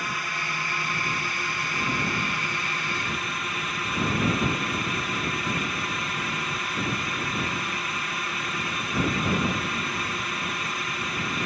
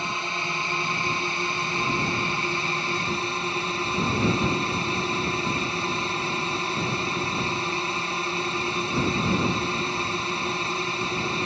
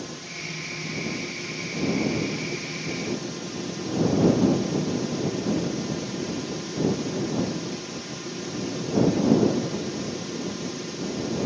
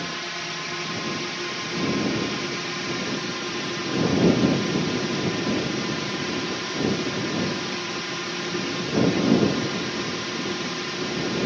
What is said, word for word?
(no speech)